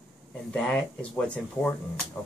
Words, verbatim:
And that is what's important.